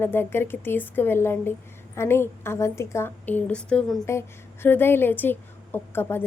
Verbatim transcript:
దగ్గరికి తీసుకువెళ్ళండి అని అవంతిక ఏడుస్తూ ఉంటే హృదయ్ లేచి ఒక్క పది